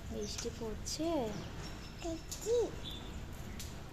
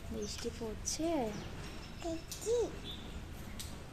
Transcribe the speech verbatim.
বৃষ্টি পড়ছে।